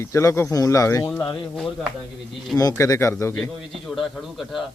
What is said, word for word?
ਚਲੋ ਕੋ ਫੋਨ ਲਾਵੇ ਫੋਨ ਲਾਵੇ ਹੋਰ ਕਰ ਦਾਂਗੇ ਵੀਰ ਜੀ ਮੌਕੇ ਤੇ ਕਰ ਦੋਗੇ ਵੀਰ ਜੀ ਜੋੜਾ ਖੜੂ ਇਕੱਠਾ